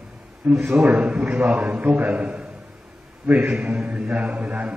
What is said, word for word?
用所有人不知道的人都该问，为什么人家要回答你？